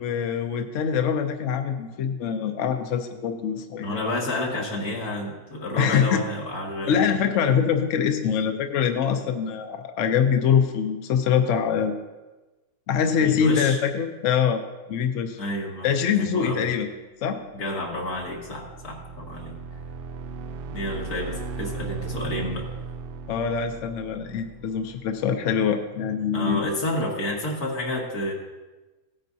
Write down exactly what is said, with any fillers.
و والتالت الرابع ده كان عامل فيلم، عمل مسلسل برضه اسمه ما انا ايه؟ بقى اسالك عشان ايه هت- الرابع دوت هيبقى عامل لا انا ايه. فاكره على فكره، فاكر اسمه، انا فاكره لان هو اصلا عجبني دوره في المسلسل بتاع حاسس ميت ياسين ده، وش. فاكره اه بميت وش. آه، ايوه شريف بحبه دسوقي قوي. تقريبا، صح؟ جدع برافو عليك، صح صح برافو عليك. يلا طيب بس اسال انت سؤالين بقى. اه لا استنى بقى، ايه لازم اشوف لك سؤال حلو بقى يعني. اه اتصرف يعني، اتصرف في حاجات.